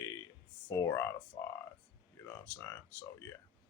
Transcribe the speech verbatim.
four out of five. You know what I'm saying? So, yeah.